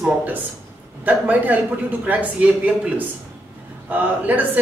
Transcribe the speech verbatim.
mock test that might help you to crack C A P F prelims. Uh, let us say